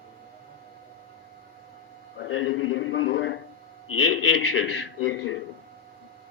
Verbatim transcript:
अच्छा, ये भी ये भी बंद हो गया, ये एक शेष एक शेष